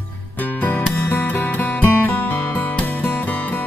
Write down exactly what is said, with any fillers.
(no speech)